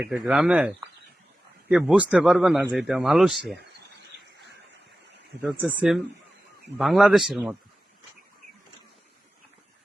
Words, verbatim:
এটা গ্রামে কে বুঝতে পারবে না যে এটা মালয়েশিয়া। এটা হচ্ছে সেম বাংলাদেশের মতো।